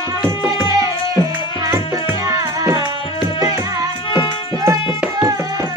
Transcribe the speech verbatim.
(no speech)